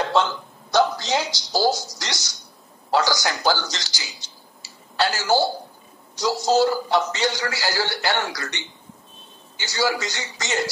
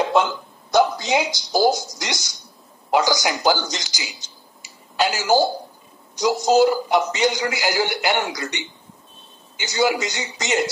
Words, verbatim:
the pH of this water sample will change. And you know, so for a P alkalinity as well as N alkalinity, if you are measuring pH,